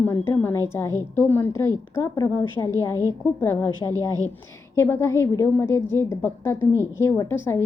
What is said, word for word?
मंत्र म्हणायचा आहे. तो मंत्र इतका प्रभावशाली आहे, खूप प्रभावशाली आहे. हे बघा, हे व्हिडिओमध्ये जे बघता तुम्ही हे वटसावित्री